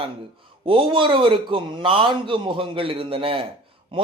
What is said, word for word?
நான்கு ஒவ்வொருவருக்கும் நான்கு முகங்கள் இருந்தன.